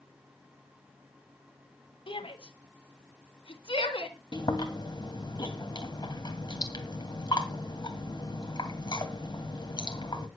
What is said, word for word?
Damn it. Damn it.